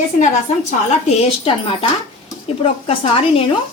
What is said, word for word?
చేసిన రసం చాలా టేస్ట్ అన్నమాట. ఇప్పుడు ఒక్కసారి నేను